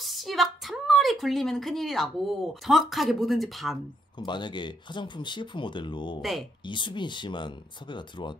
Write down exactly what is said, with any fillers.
혹시 막 잔머리 굴리면 큰일이 나고 정확하게 뭐든지 반. 그럼 만약에 화장품 씨에프 모델로 네. 이수빈 씨만 섭외가 들어왔다